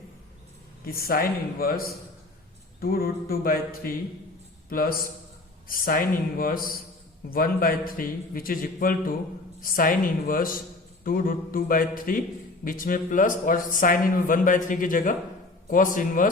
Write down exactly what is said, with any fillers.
कि sine inverse two root two by three plus sine inverse one by three which is equal to sine inverse two root two by three, बीच में plus और sine inverse one by three की जगह cos inverse